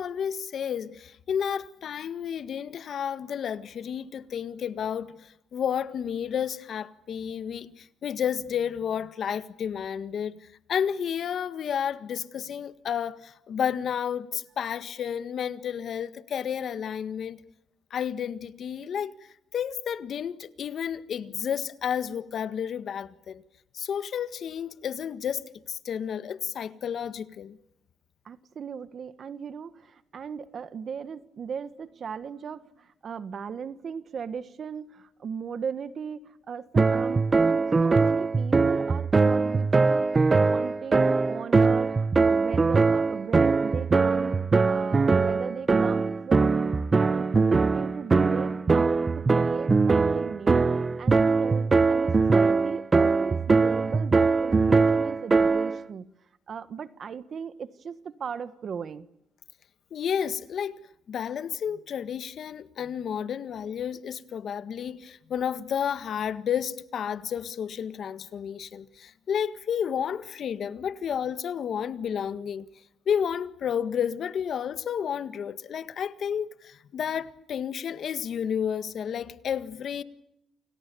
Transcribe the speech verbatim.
always says, in our time we didn't have the luxury to think about what made us happy. We we just did what life demanded, and here we are discussing uh, burnouts, passion, mental health, career alignment, identity, like things that didn't even exist as vocabulary back then. Social change isn't just external, it's psychological. Absolutely, and you know, and uh, there is there is the challenge of uh, balancing tradition, modernity. Uh, so, um, so many people are caught between wanting to honor whether where they come, uh, whether they come from, and wanting to break down to create something new. And so, and society often labels that confusion as aggression, uh, but I think it's just a part of growing. Yes, like balancing tradition and modern values is probably one of the hardest parts of social transformation. Like, we want freedom, but we also want belonging. We want progress, but we also want roots. Like, I think that tension is universal. Like, every